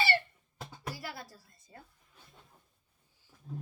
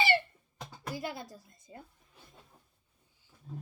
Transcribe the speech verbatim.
의자 가져가세요.